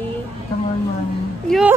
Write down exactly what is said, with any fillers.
Come on, mommy. Yo.